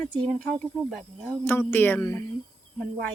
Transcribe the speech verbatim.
จีมันเข้าทุกรูปแบบอยู่แล้วต้องเตรียมมันมันไว